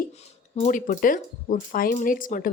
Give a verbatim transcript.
மூடி போட்டு ஒரு ஃபைவ் மினிட்ஸ் மட்டும்